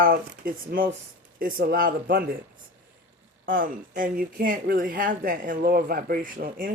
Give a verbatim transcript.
it's most it's allowed abundance, um, and you can't really have that in lower vibrational energy.